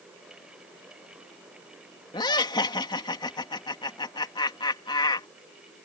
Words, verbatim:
(no speech)